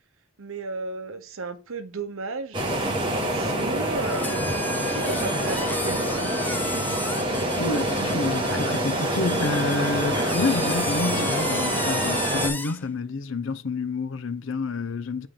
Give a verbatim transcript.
Mais heu, c'est un peu dommage. Sinon, Ouais, franchement, très, très compliqué. Heu, moi, je dirais, oui, tu vois, genre, enfin, j'aime bien sa malice, j'aime bien son humour, j'aime bien, heu, j'aime bien